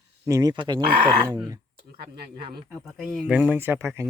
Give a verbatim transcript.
นี่มีผักกระเยงต้นหนึ่งมันคำยังทำเอาผักกระเยงเบิ้งเบิ้งซะผักกระเยง